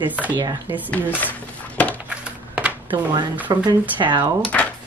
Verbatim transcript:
this here. Let's use the one from Pentel.